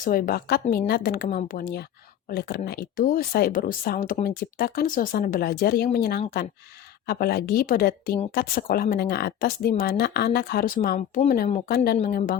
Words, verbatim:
sesuai bakat, minat, dan kemampuannya. Oleh karena itu, saya berusaha untuk menciptakan suasana belajar yang menyenangkan. Apalagi pada tingkat sekolah menengah atas di mana anak harus mampu menemukan dan mengembangkan